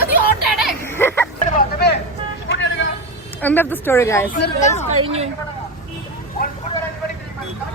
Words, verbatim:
End of the story, guys.